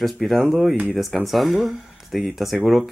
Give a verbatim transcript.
respirando y descansando, y te aseguro